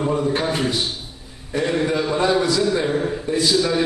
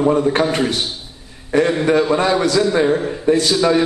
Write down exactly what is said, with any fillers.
one of the countries. And uh, when I was in there, they said, no, you